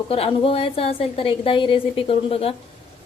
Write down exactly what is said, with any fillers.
लवकर अनुभवायचा असेल तर एकदा ही रेसिपी करून बघा.